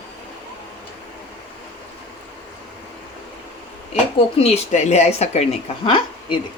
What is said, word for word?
ये कोकनी स्टाइल है, ऐसा करने का। हाँ, ये देखो।